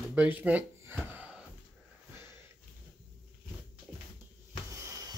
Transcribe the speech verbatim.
the basement.